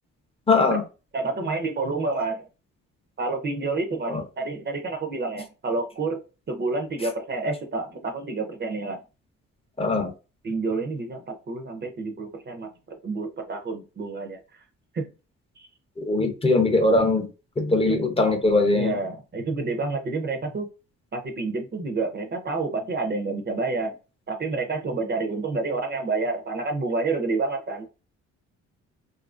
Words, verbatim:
Heeh. Karena tuh main di volume mas. Kalau pinjol itu kalau Oh, tadi tadi kan aku bilang ya, kalau kur sebulan tiga persen, eh setahun, setahun tiga persen ya kan. heeh. Pinjol ini bisa empat puluh sampai tujuh puluh persen mas per, sebul- per tahun bunganya. Oh, itu yang bikin orang ketelilik utang itu katanya. Iya, itu gede banget. Jadi mereka tuh pasti pinjam tuh juga mereka tahu pasti ada yang nggak bisa bayar. Tapi mereka coba cari untung dari orang yang bayar, karena kan bunganya udah gede banget kan.